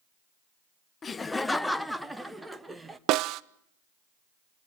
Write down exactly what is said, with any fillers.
(no speech)